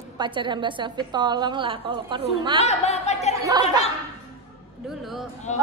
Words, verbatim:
pacar yang biasa selfie tolonglah kalau ke rumah pacar dulu.